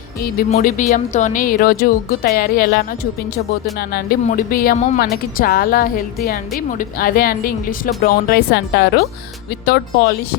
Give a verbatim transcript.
ఇది ముడి బియ్యంతో ఈరోజు ఉగ్గు తయారీ ఎలానో చూపించబోతున్నానండి. ముడి బియ్యము మనకి చాలా హెల్తీ అండి. ముడి అదే అండి ఇంగ్లీష్లో బ్రౌన్ రైస్ అంటారు. Without polish